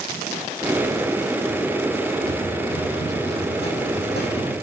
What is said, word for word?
(no speech)